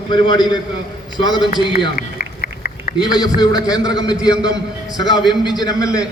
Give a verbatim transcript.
പരിപാടിയിലേക്ക് സ്വാഗതം ചെയ്യുകയാണ്. ഡി വൈ എഫ് ഐയുടെ കേന്ദ്ര കമ്മിറ്റി അംഗം സഖാവ് M Vijin M L A